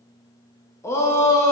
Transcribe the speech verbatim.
Oh!